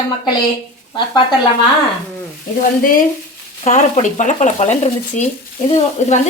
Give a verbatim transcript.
மக்களே பார்த்துடலாமா? இது வந்து காரப்பொடி பல பல பலன்னு இருந்துச்சு. இது இது வந்து